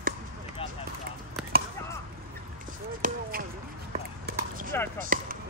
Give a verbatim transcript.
They got that shot.